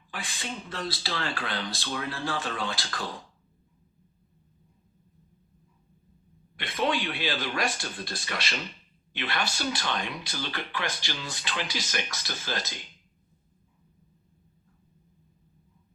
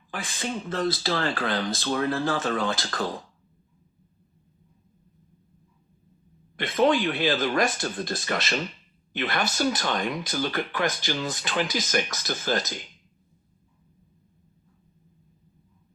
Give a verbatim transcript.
I think those diagrams were in another article. Before you hear the rest of the discussion, you have some time to look at questions twenty-six to thirty.